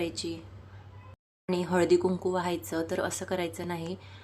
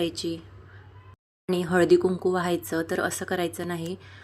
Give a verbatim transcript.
आणि हळदी कुंकू व्हायचं तर असं करायचं नाही.